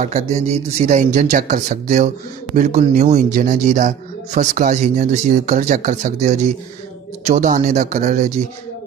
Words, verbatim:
करते हैं जी। तुसीं दा इंजन चेक कर सकते हो, बिल्कुल न्यू इंजन है जी दा, फर्स्ट क्लास इंजन। तुसीं कलर चेक कर सकते हो जी, चौदह आने का कलर है जी।